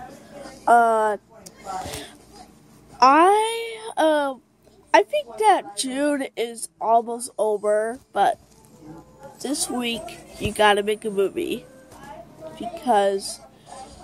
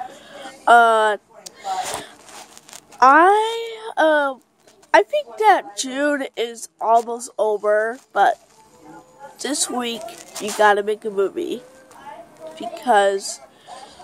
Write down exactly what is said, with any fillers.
Uh, I, uh, I think that June is almost over, but this week you gotta make a movie because